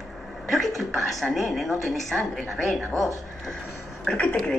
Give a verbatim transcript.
¿Pero qué te pasa, nene? No tenés sangre en la vena, vos. ¿Pero qué te crees?